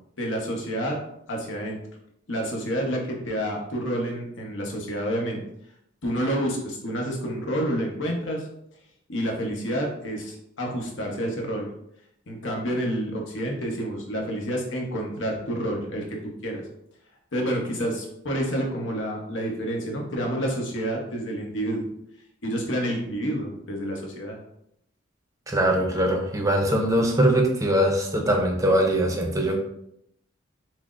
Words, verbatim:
de la sociedad hacia adentro. La sociedad es la que te da tu rol en, en la sociedad, obviamente. Tú no lo buscas, tú naces con un rol, lo encuentras, y la felicidad es ajustarse a ese rol. En cambio, en el occidente decimos, la felicidad es encontrar tu rol, el que tú quieras. Entonces, bueno, quizás por ahí sale como la, la diferencia, ¿no? Creamos la sociedad desde el individuo, y ellos crean el individuo desde la sociedad. Claro, claro. Igual son dos perspectivas totalmente válidas, siento yo.